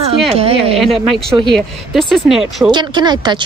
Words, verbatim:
Oh, yeah, okay. yeah, and it makes your hair. This is natural. Can can I touch